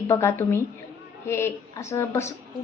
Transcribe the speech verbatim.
बघा तुम्ही हे असं बस